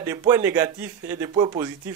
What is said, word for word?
des points négatifs et des points positifs